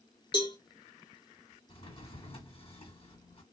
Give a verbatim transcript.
(no speech)